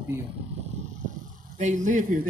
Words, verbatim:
deal. They live here. They